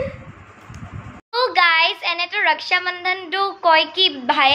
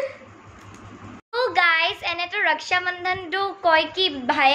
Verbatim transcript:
guys এনেতো ৰক্ষাবন্ধনটো কয় কি ভাই